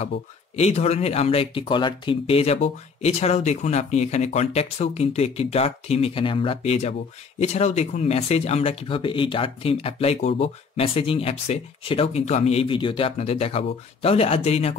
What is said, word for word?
দেখাবো। এই ধরনের আমরা একটি কলার থিম পেয়ে যাব। এছাড়াও দেখুন আপনি এখানে কন্ট্যাক্টসেও কিন্তু একটি ডার্ক থিম এখানে আমরা পেয়ে যাব। এছাড়াও দেখুন মেসেজ আমরা কিভাবে এই ডার্ক থিম অ্যাপ্লাই করব মেসেজিং অ্যাপসে, সেটাও কিন্তু আমি এই ভিডিওতে আপনাদের দেখাবো। তাহলে আর দেরি না